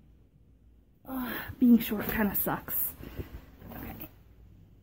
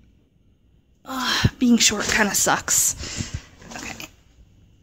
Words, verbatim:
Ugh, being short kind of sucks.